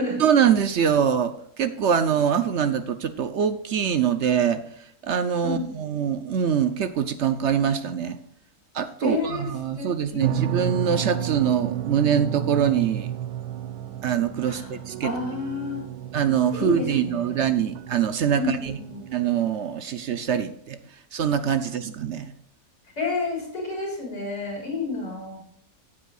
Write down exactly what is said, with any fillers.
そうなんですよ。結構あの、アフガンだとちょっと大きいので、あの、うん。うん、結構時間かかりましたね。あとえー、は、そうですね、自分のシャツの胸のところに、あの、クロスステッチつけたり、ああの、ー、いいですね。フーディーの裏に、あの、背中に、あの、刺繍したりって、そんな感じですかね。えー、素敵ですね。いいな。